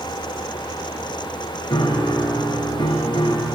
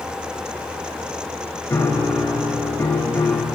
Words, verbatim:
(no speech)